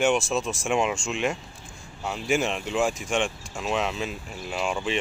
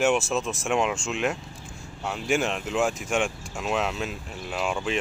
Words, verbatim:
والصلاة والسلام على رسول الله. عندنا دلوقتي ثلاث انواع من العربية